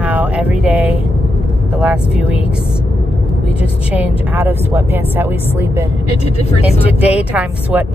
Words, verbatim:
Now every day, the last few weeks, we just change out of sweatpants that we sleep in into different into daytime sweatpants.